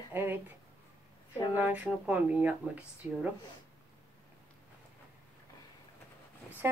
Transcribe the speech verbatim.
Evet. Şundan şunu kombin yapmak istiyorum.